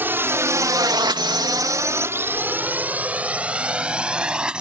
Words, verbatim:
(no speech)